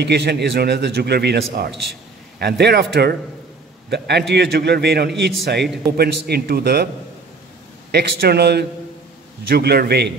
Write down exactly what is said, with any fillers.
communication is known as the jugular venous arch. And thereafter, the anterior jugular vein on each side opens into the external jugular vein.